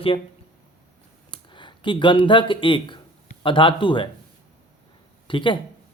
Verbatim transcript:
देखिए कि गंधक एक अधातु है, ठीक है,